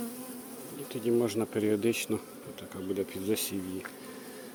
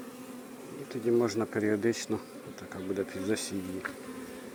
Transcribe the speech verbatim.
І тоді можна періодично, така буде під засів'ю.